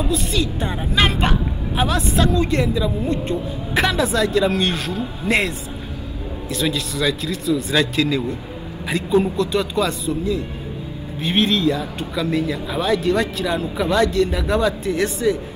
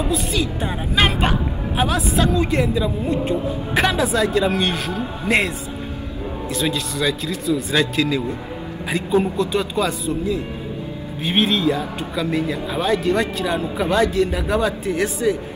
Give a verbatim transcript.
gusitara namba abasa n'ugendera mu mucyo kandi azagera mu ijuru neza. Izo ngeso za Kristo zirakenewe, ariko nuko tuba twasomye Bibiliya tukamenya abagiye bakiranuka bagendaga bate. Ese